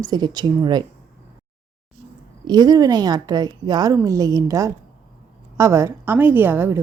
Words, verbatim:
சிகிச்சை முறை. எதிர்வினையாற்ற யாரும் இல்லை என்றால் அவர் அமைதியாக விடுவார்.